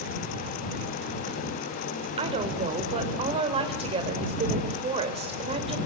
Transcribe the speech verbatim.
I don't know, but all our life together has been in the forest, and I've just